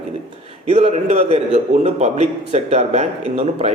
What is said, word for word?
இதில் ரெண்டு வகை இருக்குது. ஒன்று பப்ளிக் செக்டார் பேங்க், இன்னொன்று ப்ரைவேட்